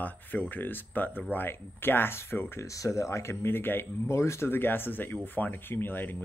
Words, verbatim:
filters, but the right gas filters, so that I can mitigate most of the gases that you will find accumulating